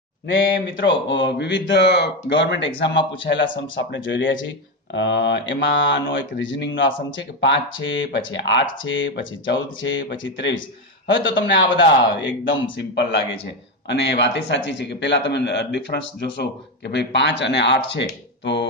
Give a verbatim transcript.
ને મિત્રો વિવિધ ગવર્મેન્ટ એક્ઝામમાં પૂછાયેલા सम्स આપણે જોઈ રહ્યા છીએ. એમાંનો એક રીઝનિંગનો આ સમ છે કે પાંચ છે, પછી આઠ છે, પછી ચૌદ છે, પછી ત્રેવીસ. હવે તો તમને આ બધા એકદમ સિમ્પલ લાગે છે અને વાત એ સાચી છે કે પેલા તમે ડિફરન્સ જોશો કે ભાઈ પાંચ અને આઠ છે તો